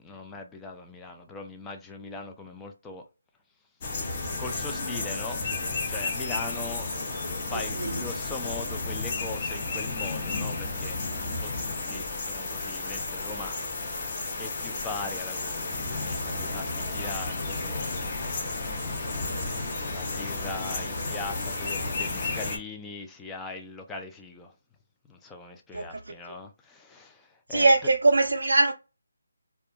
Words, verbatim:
Non ho mai abitato a Milano, però mi immagino Milano come molto col suo stile, no? Cioè a Milano fai grosso modo quelle cose in quel modo, no? Perché un po' tutti sono così, mentre Roma è più varia da questo punto di vista, più artigiani, la birra in piazza, piuttosto degli scalini, si ha il locale figo. Non so come Ho spiegarti, capito. no? Sì, Eh, è che è per- come se Milano